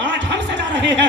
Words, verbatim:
आज हम सजा रहे हैं